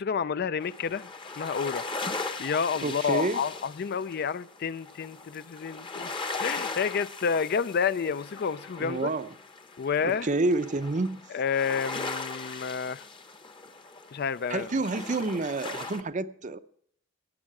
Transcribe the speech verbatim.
موسيقى معمول لها ريميك كده اسمها اورا. يا الله اوكي ع- عظيمه قوي، عارف تن تن تن تن تن. هي كانت جامده يعني، موسيقى موسيقى جامده. واو و اوكي وايه تاني؟ آم، آه، مش عارف هل بقى. فيهم هل فيهم آه، هل فيهم حاجات